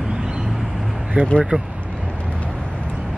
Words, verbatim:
Siapa itu?